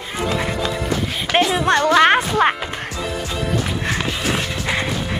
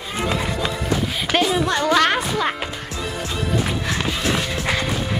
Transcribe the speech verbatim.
This is my last lap.